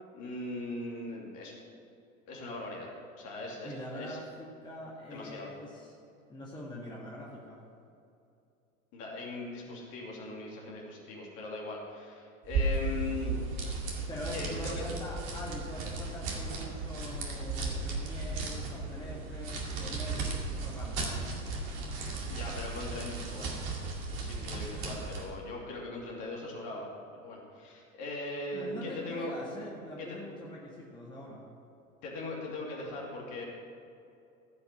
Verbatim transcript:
mm, es, es una barbaridad. O sea, es, Y es, la es gráfica demasiado. es... No sé dónde miran la gráfica. Da- En dispositivos, en administración de dispositivos, pero da igual. Em, Pero sí, eso, tú lo que eso- cuentas, Adri, tú lo que cuentas son muchos linieros, parceletes, colores, programas. ya, pero con treinta y dos, bueno, sí, sí, igual, pero yo creo que con treinta y dos es sobrado, pero bueno. Eh, No que te te tengo, creas, ¿eh? En plan, que piden te, muchos requisitos ahora. te tengo, te tengo que dejar porque